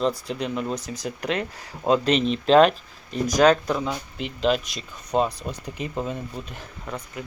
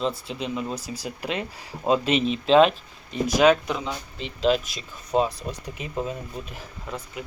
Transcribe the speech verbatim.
двадцять один нуль вісімдесят три, один і п'ять, інжекторна під датчик фаз. Ось такий повинен бути розпреділ.